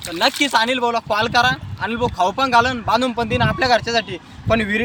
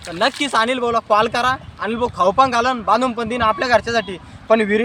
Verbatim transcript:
तर नक्कीच अनिल भाऊला कॉल करा. अनिल भाऊ खाऊ पण घालन, बांधून पण देईन आपल्या घरच्यासाठी. पण